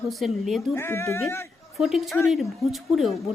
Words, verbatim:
হোসেন লেদুর উদ্যোগে ফটিকছড়ির ভোজপুরেও